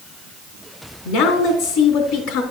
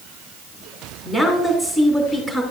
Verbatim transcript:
Now let's see what becomes